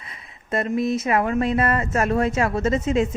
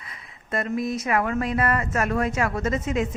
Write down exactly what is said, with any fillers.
तर मी श्रावण महिना चालू व्हायच्या अगोदरच ही रेसिपी